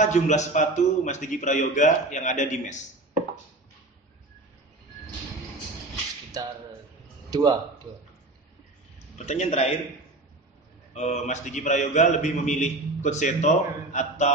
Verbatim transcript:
Jumlah sepatu Mas Diki Prayoga yang ada di mes? Sekitar dua. dua. Pertanyaan terakhir, uh, Mas Diki Prayoga lebih memilih Coach Seto atau